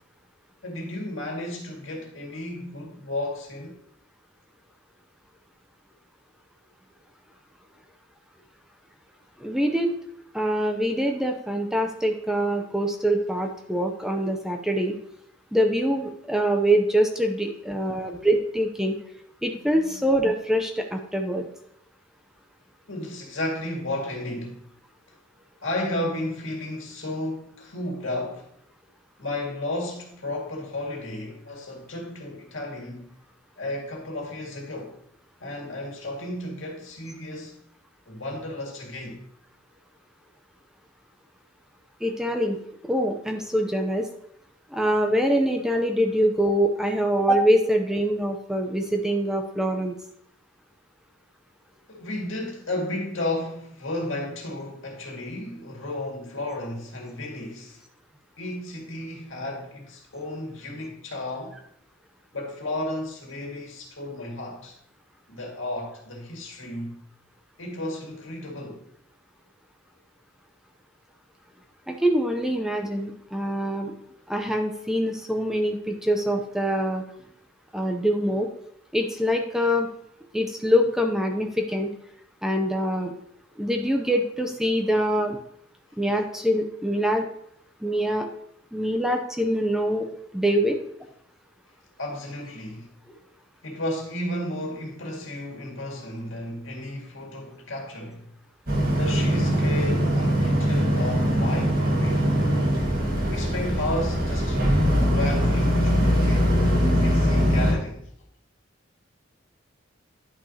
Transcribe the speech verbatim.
And did you manage to get any good walks in? We did uh, we did a fantastic uh, coastal path walk on the Saturday. The view uh, were just de- uh, breathtaking. It felt so refreshed afterwards. That's exactly what I need. I have been feeling so cooped up. My last proper holiday was a trip to Italy a couple of years ago, and I'm starting to get serious wanderlust again. Italy. Oh, I'm so jealous. Uh, where in Italy did you go? I have always a dream of uh, visiting uh, Florence. We did a bit of whirlwind tour actually Rome, Florence, and Venice. Each city had its own unique charm, but Florence really stole my heart. The art, the history, it was incredible. I can only imagine. Um, I have seen so many pictures of the uh, Duomo. It's like a, it's look uh, magnificent. And uh, did you get to see the Miachil, Mila, Mia, Mila Chilno David? Absolutely. It was even more impressive in person than any photo could capture. The sheer scale and detail are mind blowing. We spent hours just wandering through the Uffizi gallery.